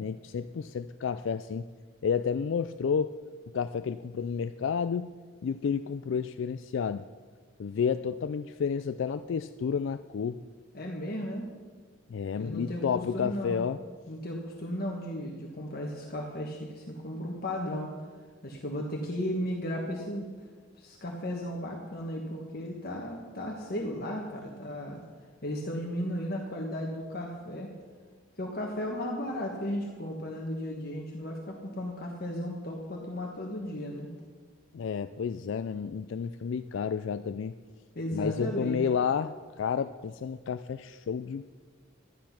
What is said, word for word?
cem por cento café assim. Ele até me mostrou o café que ele comprou no mercado e o que ele comprou esse diferenciado. Vê é totalmente diferença até na textura, na cor. É mesmo, né? É, e top o café, não. ó. Não tenho costume não de, de comprar esses cafés chiques, assim, compro um padrão. Acho que eu vou ter que migrar pra esse, esses cafezão bacana aí, porque ele tá, tá, sei lá, cara, tá, eles estão diminuindo a qualidade do café. Porque o café é o mais barato que a gente compra, né, no dia a dia. A gente não vai ficar comprando um cafezão top pra tomar todo dia, né? É, pois é, né? Também fica meio caro já também. Exatamente. Mas eu tomei lá, cara, pensando no café show de